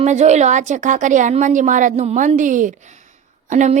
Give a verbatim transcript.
તમે જોઈ લો, આ છે ખાકરિયા હનુમાનજી મહારાજનું મંદિર. અને